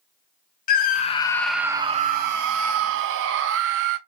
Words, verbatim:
(no speech)